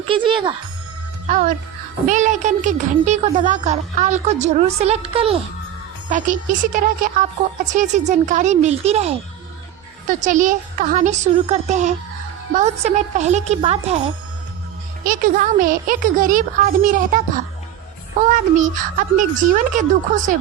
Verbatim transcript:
कीजिएगा और bell icon की घंटी को दबाकर ऑल को जरूर सिलेक्ट कर लें ताकि इसी तरह के आपको अच्छी अच्छी जानकारी मिलती रहे। तो चलिए कहानी शुरू करते हैं। बहुत समय पहले की बात है। एक गांव में एक गरीब आदमी रहता था। वो आदमी अपने जीवन के दुखों से